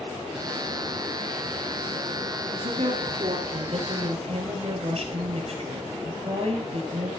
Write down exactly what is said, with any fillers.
Procedure for conducting an annual brush cleaning extra. The following equipment